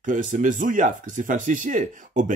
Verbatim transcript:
que c'est mezouïaf, que c'est falsifié,